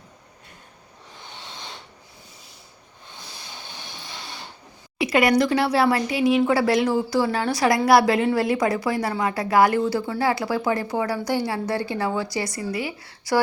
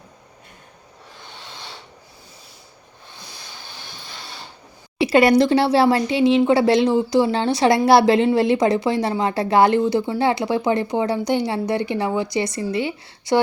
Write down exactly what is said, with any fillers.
ఇక్కడ ఎందుకు నవ్వామంటే నేను కూడా బెలూన్ ఊపుతూ ఉన్నాను. సడన్గా ఆ బెలూన్ వెళ్ళి పడిపోయిందనమాట. గాలి ఊదకుండా అట్లా పోయి పడిపోవడంతో ఇంక అందరికీ నవ్వు వచ్చేసింది. సో